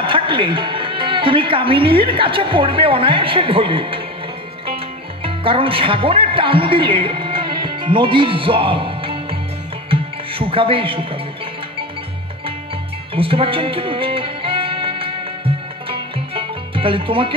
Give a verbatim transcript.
থাকলে তুমি কামিনীর কাছে পড়বে অনায়াসে ঢলে, কারণ সাগরে টান দিলে নদীর জল শুকাবেই শুকাবে। বুঝতে পারছেন কি বলছি? তাহলে তোমাকে